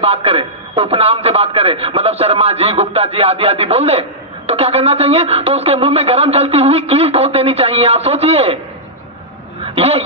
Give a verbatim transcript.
बात करें, उपनाम से बात करें, मतलब शर्मा जी, गुप्ता जी आदि आदि बोल दे तो क्या करना चाहिए? तो उसके मुंह में गरम चलती हुई कील ठोक देनी चाहिए। आप सोचिए, ये